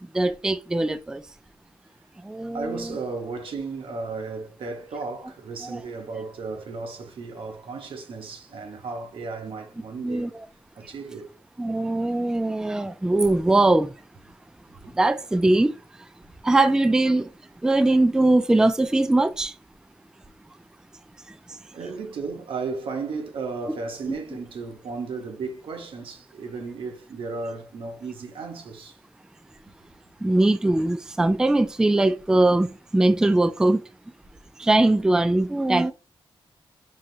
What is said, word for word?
the tech developers. I was uh, watching uh, a TED talk recently about the philosophy of consciousness and how A I might one day achieve it. Oh, wow, that's deep. Have you delved into philosophies much? A little, I find it uh, fascinating to ponder the big questions, even if there are no easy answers. Me too. Sometimes it feels like a mental workout trying to untack